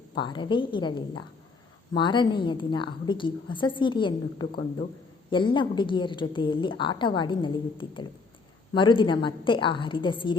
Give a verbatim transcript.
ಪಾರವೇ ಇರಲಿಲ್ಲ. ಮಾರನೆಯ ದಿನ ಆ ಹುಡುಗಿ ಹೊಸ ಸೀರೆಯನ್ನುಟ್ಟುಕೊಂಡು ಎಲ್ಲ ಹುಡುಗಿಯರ ಜೊತೆಯಲ್ಲಿ ಆಟವಾಡಿ ನಲಿಯುತ್ತಿದ್ದಳು. ಮರುದಿನ ಮತ್ತೆ ಆ ಹರಿದ ಸೀರೆ